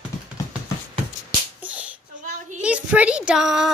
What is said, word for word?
He's pretty dumb.